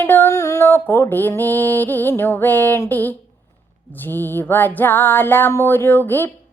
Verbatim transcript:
നേടുന്നു കുടിനീരിനു വേണ്ടി ജീവജാലമുരുകി